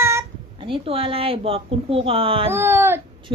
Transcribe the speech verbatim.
อันนี้ตัวอะไรบอกคุณครูก่อน